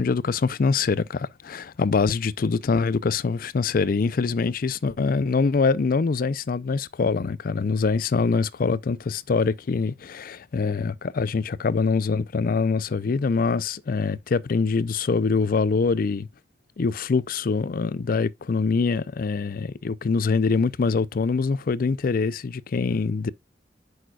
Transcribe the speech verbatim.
de educação financeira, cara. A base de tudo tá na educação financeira. E, infelizmente, isso não, é, não, não, é, não nos é ensinado na escola, né, cara? Nos é ensinado na escola tanta história que é, a gente acaba não usando para nada na nossa vida, mas é, ter aprendido sobre o valor e, e o fluxo da economia, é, e o que nos renderia muito mais autônomos, não foi do interesse de quem